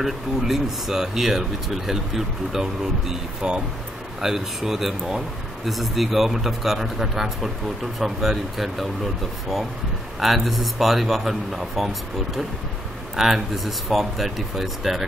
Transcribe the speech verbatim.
Two links uh, here which will help you to download the form. I will show them all. This is the Government of Karnataka Transport portal from where you can download the form, and this is Parivahan uh, forms portal, and this is form thirty-five direct